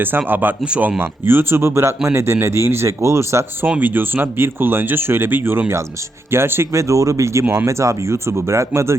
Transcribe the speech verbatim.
desem abartmış olmam. YouTube'u bırakma nedenine değinecek olursak son videosuna bir kullanıcı şöyle bir yorum yazmış. Gerçek ve doğru bilgi, Muhammed abi YouTube'u bırakmadı.